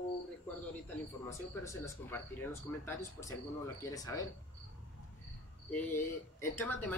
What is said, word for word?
No recuerdo ahorita la información, pero se las compartiré en los comentarios por si alguno la quiere saber. Eh, en temas de